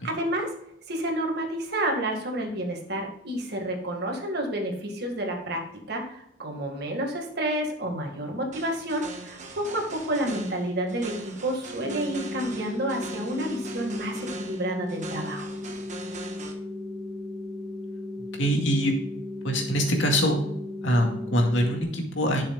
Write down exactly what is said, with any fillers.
Además, si se normaliza hablar sobre el bienestar y se reconocen los beneficios de la práctica, como menos estrés o mayor motivación, poco a poco la mentalidad del equipo suele ir cambiando hacia una visión más equilibrada del trabajo. Ok, y pues en este caso, ah, cuando en un equipo hay